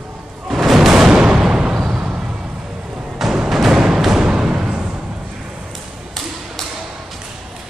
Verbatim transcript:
(no speech)